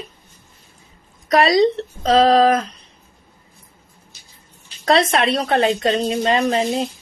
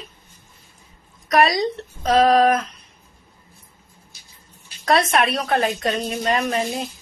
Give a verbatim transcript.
कल आ, कल साड़ियों का लाइव करूंगी मैम। मैंने